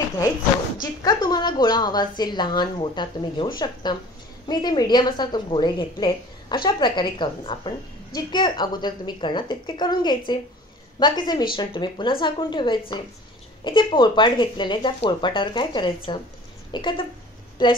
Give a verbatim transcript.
घ्यायचं. जितका तुम्हाला गोळा हवा असेल, लहान मोठा तुम्ही घेऊ शकता. मी इथे मीडियम असा तो गोळे घेतले. अशा प्रकारे करून आपण जितके अगोदर तुम्ही करणार तितके करून घ्यायचे. बाकीचे मिश्रण तुम्ही पुन्हा झाकून ठेवायचे. इथे पोळपाट घेतलेले, त्या पोळपाटावर काय करायचं, एखादं